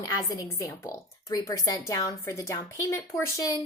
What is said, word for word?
as an example. three percent down for the down payment portion,